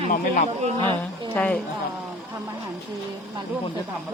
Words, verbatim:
นอนไม่หลับใช่ทำอาหารคือมาร่วม